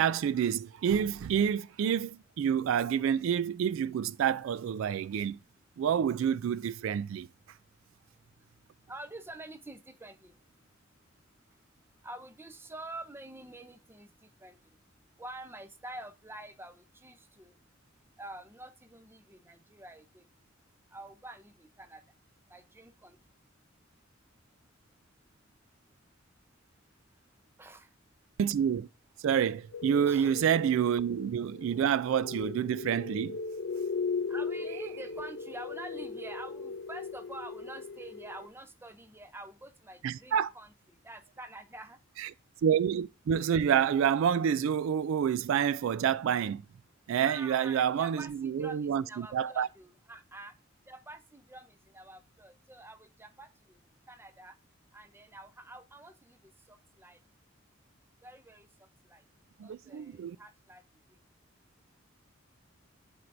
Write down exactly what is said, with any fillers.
ask you this: if if if you are given if if you could start all over again, what would you do differently? I'll do so many things differently. I will do so many, many things differently. While my style of life, I will choose to um, not even live in Nigeria again. I will go and live in Canada, my dream country. You sorry, you you said you you you don't have what you would do differently. I will leave the country. I will not live here. I will first of all, I will not stay here. I will not study here. I will go to my dream country. That's Canada. So you no, so you are you are among these who who, who is fine for jackpine. Eh? You are you Ah, are among these Japa people who syndrome who is in wants to our jackpot. blood. Oh. Uh-uh. Japa syndrome is in our blood. So I will Japa to Canada, and then I, will, I, I want to live a soft life. Very, very soft life. Not a harsh life again.